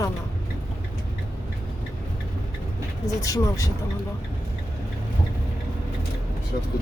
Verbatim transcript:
Rano. Zatrzymał się tam chyba. W środku